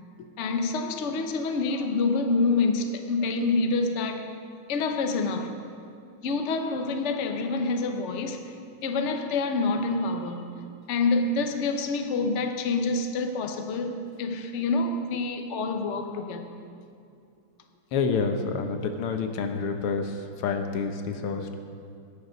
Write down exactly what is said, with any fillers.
And some students even lead global movements t- telling leaders that enough is enough. Youth are proving that everyone has a voice, even if they are not in power. And this gives me hope that change is still possible if, you know, we all work together. Yeah, yes, uh, the technology can help us fight this disaster.